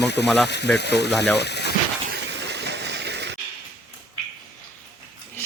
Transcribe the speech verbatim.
मग तुम्हाला भेटतो झाल्यावर.